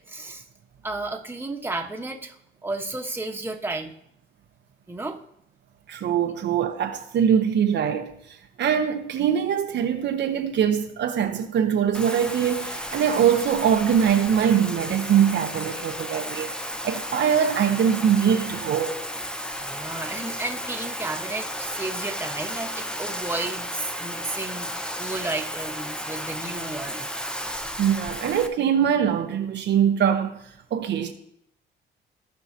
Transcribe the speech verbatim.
Uh, a clean cabinet also saves your time, you know? True, true, absolutely right. And cleaning is therapeutic, it gives a sense of control, is what I feel. And I also organize my medicine cabinet regularly. Expired items need to go. Ah, and, and clean cabinet saves your time and it avoids mixing old items with the new ones. Yeah, and I clean my laundry machine from occasion.